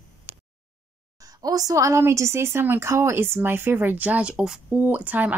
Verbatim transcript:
Also, allow me to say Simon Cowell is my favorite judge of all time.